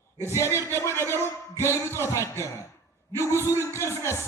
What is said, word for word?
እግዚአብሔር ደግሞ ነገሩን ገልብጦ ታደረ። ንጉሡን እንቅልፍ ነሳ።